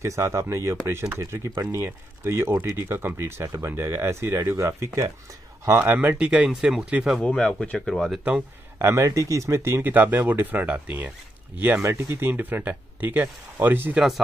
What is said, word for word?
के साथ आपने ये ऑपरेशन थिएटर की पढ़नी है तो ये ओटीटी का कंप्लीट सेट बन जाएगा। ऐसी रेडियोग्राफिक है। हाँ, एमएलटी का इनसे मुख्तलिफ है, वो मैं आपको चेक करवा देता हूँ। एमएलटी की इसमें तीन किताबें हैं, वो डिफरेंट आती हैं। ये एमएलटी की तीन डिफरेंट है, ठीक है। और इसी तरह